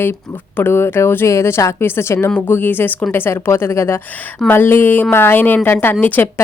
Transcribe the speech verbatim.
ఇప్పుడు రోజు ఏదో చాక్ పీస్తో చిన్న ముగ్గు గీసేసుకుంటే సరిపోతుంది కదా. మళ్ళీ మా ఆయన ఏంటంటే అన్నీ చెప్పారు